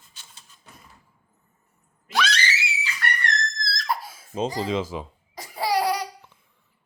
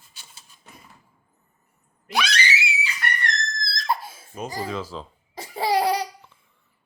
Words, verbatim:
마우스 어디 갔어?